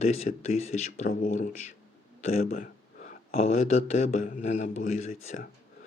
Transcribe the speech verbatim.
десять тисяч праворуч тебе, але до тебе не наблизиться.